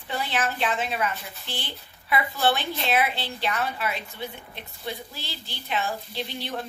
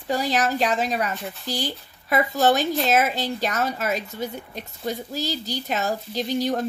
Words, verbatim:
spilling out and gathering around her feet. Her flowing hair and gown are exquisite, exquisitely detailed, giving you a